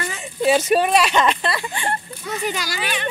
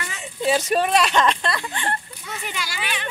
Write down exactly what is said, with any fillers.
Biar surah. Masih dalamnya.